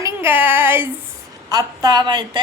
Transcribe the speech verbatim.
morning guys, आत्ता माहिती